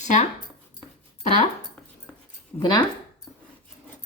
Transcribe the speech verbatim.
క్ష త్ర జ్ఞ